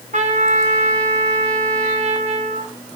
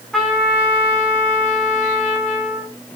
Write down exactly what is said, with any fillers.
(no speech)